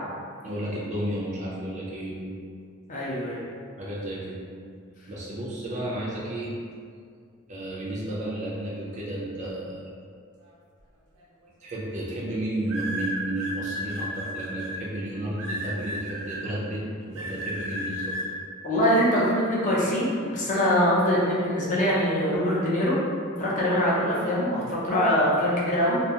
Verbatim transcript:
يقول لك الدميه ومش عارف يقول لك ايه، ايوه ايوه. حاجات زي كده. بس بص بقى انا عايزك ايه، آه بالنسبه بقى للاجنبي وكده، انت تحب تحب مين من من الممثلين اكتر في الاجنبي؟ تحب ليوناردو دي كابريو، تحب براد بيت، ولا تحب مين بالظبط؟ والله يعني انت اخترت اتنين كويسين، بس انا افضل اتنين بالنسبه لي يعني روبرت دينيرو. اتفرجت تقريبا على كل افلامه، او اتفرجت له على افلام كتير قوي.